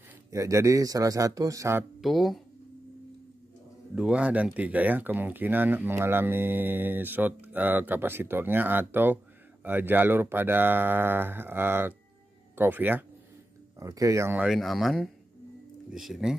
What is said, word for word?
Ya, jadi salah satu satu dua dan tiga ya, kemungkinan mengalami short uh, kapasitornya atau uh, jalur pada uh, coff ya. Oke, yang lain aman di sini.